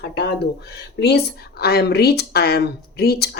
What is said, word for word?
हटा दो please. I am rich, I am rich,